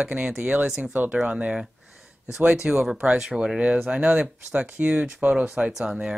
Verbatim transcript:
Stuck an anti-aliasing filter on there. It's way too overpriced for what it is. I know they've stuck huge photo sites on there.